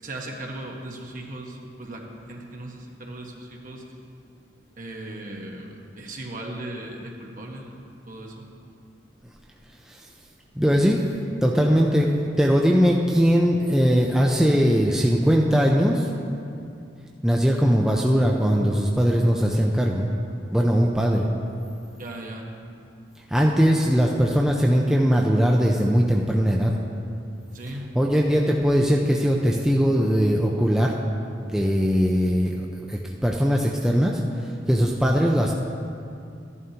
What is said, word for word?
se hace cargo de sus hijos, pues la gente que no se hace cargo de sus hijos eh, es igual de, de culpable, ¿no? Todo eso. Pues sí, totalmente. Pero dime quién eh, hace cincuenta años nacía como basura cuando sus padres no se hacían cargo. Bueno, un padre. Ya, ya. Antes las personas tenían que madurar desde muy temprana edad. Sí. Hoy en día te puedo decir que he sido testigo de, ocular de personas externas que sus padres las